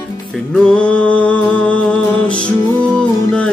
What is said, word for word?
φαινόσουνα